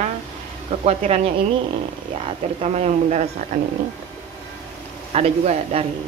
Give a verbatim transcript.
kekhawatirannya ini ya terutama yang Bunda rasakan ini ada juga ya dari